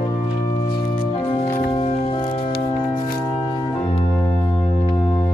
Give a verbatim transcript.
(no speech)